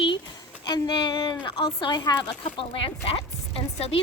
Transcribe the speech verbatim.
And then also I have a couple Lancettes, and so these